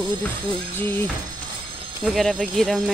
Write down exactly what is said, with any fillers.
सूजी वगैरह वगैरह में